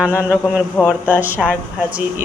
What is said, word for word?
নানান রকমের ভর্তা, শাক ভাজি